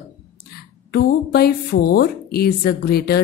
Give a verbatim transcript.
two by four is greater